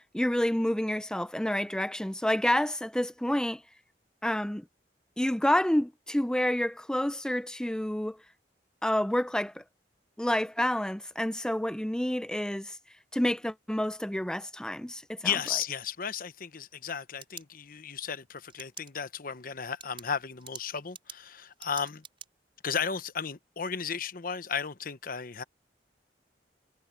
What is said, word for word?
you're really moving yourself in the right direction. So I guess at this point, um, you've gotten to where you're closer to a work life life balance, and so what you need is to make the most of your rest times, it sounds Yes, like. yes. Rest, I think, is exactly. I think you you said it perfectly. I think that's where I'm gonna ha- I'm having the most trouble. Um, because I don't. I mean, organization wise, I don't think I